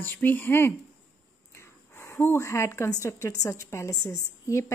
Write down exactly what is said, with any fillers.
आज भी है। Who had constructed such palaces? ये